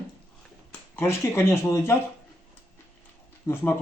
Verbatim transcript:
Корешки, звісно, летять, но смаку